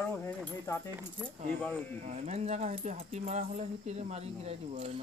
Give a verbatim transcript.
আৰু সেই তাতে দিছে এইবাৰো মেইন জাগা সেইটো হাতী মাৰা হলে সেইটোৰে মাৰি গিৰাই দিব আৰু